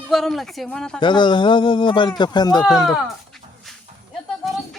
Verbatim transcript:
গরম লাগছে মনে থাকে না। দাদা দাদা বাড়িতে ফ্যান দাও ফ্যান দাও।